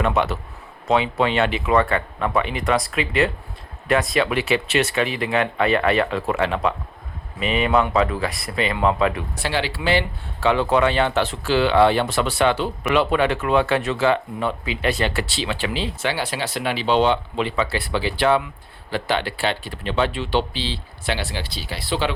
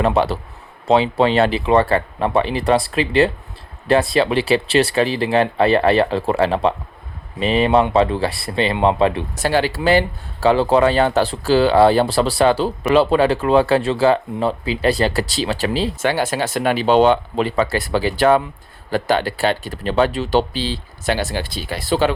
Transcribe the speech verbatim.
Nampak tu poin-poin yang dikeluarkan. Nampak ini transkrip dia, dan siap boleh capture sekali dengan ayat-ayat Al-Quran. Nampak? Memang padu guys, memang padu. Sangat recommend kalau korang yang tak suka uh, yang besar-besar tu. Pelok pun ada keluarkan juga Note Pin S yang kecil macam ni. Sangat-sangat senang dibawa, boleh pakai sebagai jam, letak dekat kita punya baju, topi. Sangat-sangat kecil guys. So kalau